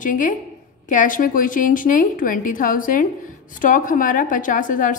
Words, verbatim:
बेचेंगे, कैश में कोई चेंज नहीं, ट्वेंटी थाउजेंड। स्टॉक हमारा पचास हजार